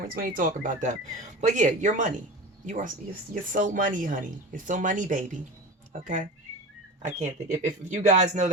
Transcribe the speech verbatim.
when you talk about them. But yeah, your money. You are you're, you're so money, honey. You're so money, baby. Okay? I can't think. If, if you guys know that.